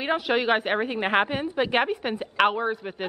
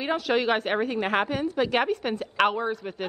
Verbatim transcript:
We don't show you guys everything that happens, but Gabby spends hours with this